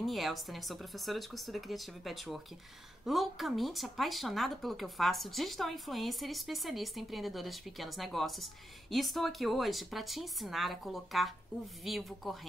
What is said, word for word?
Elstner, sou professora de costura criativa e patchwork, loucamente apaixonada pelo que eu faço, digital influencer e especialista em empreendedora de pequenos negócios. E estou aqui hoje para te ensinar a colocar o vivo correndo